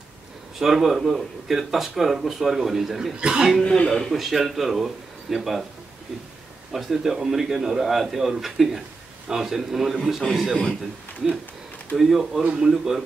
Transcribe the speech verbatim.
स्वर्गहरूको के अरे तस्करहरूको स्वर्ग भनिन्छ कि क्रिमिनलहरूको सेल्टर हो नेपाल। अस्ति त्यो अमेरिकनहरू आएको थियो, अरू पनि यहाँ आउँछन्, उनीहरूले पनि समस्या भन्छन् होइन। त्यो यो अरू मुलुकहरू